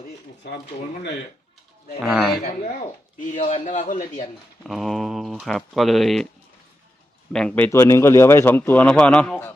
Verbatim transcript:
สามตัวมันเลยอ่าปีเดียวกันแต่ว่าคนละเดือนอ๋อครับก็เลยแบ่งไปตัวหนึ่งก็เหลือไว้สองตัวนะพ่อเนาะ